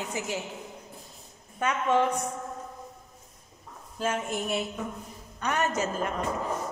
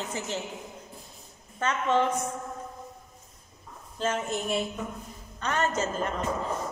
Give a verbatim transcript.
Sige. Tapos, lang ingay ko. Ah, dyan lang ako.